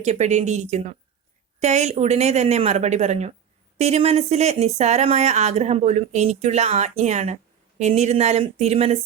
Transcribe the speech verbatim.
പ്പെടേണ്ടിയിരിക്കുന്നു. Tile ഉടനെ തന്നെ മറുപടി പറഞ്ഞു. തിരുമനസ്സിലെ നിസ്സാരമായ ആഗ്രഹം പോലും എനിക്കുള്ള ആജ്ഞയാണ്. എന്നിരുന്നാലും തിരുമനസ്